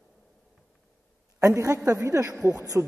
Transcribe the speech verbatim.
Ein direkter Widerspruch zu